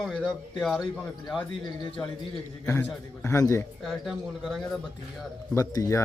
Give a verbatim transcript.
ਹੋਵੇ ਦਾ ਤਿਆਰ ਹੋਈ ਭਾਵੇਂ ਪੰਜਾਹ ਦੀ ਵਿਕ ਜੇ ਚਾਲੀ ਦੀ ਵਿਕ ਜੇ ਕਹਿ ਸਕਦੇ ਕੁਝ। ਹਾਂਜੀ ਇਸ ਟਾਈਮ ਮੁੱਲ ਕਰਾਂਗੇ ਤਾਂ ਬੱਤੀ ਹਜ਼ਾਰ ਬੱਤੀ ਹਜ਼ਾਰ